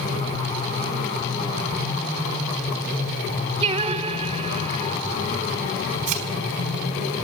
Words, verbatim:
(no speech)